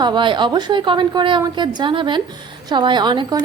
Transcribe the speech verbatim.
সবাই অবশ্যই কমেন্ট করে আমাকে জানাবেন। সবাই অনেক অনেক